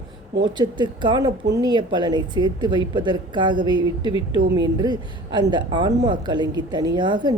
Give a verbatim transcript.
மோட்சத்துக்கான புண்ணிய பலனை சேர்த்து வைப்பதற்காகவே விட்டுவிட்டோம் என்று அந்த ஆன்மா கலங்கி தனியாக